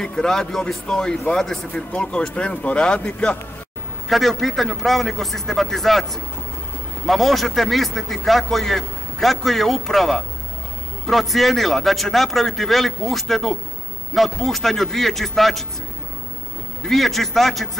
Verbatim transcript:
radi ovi sto dvadeset ili koliko već trenutno radnika. Kad je u pitanju pravilnik o sistematizaciji, ma možete misliti kako je, kako je uprava procijenila da će napraviti veliku uštedu na otpuštanju dvije čistačice. Dvije čistačice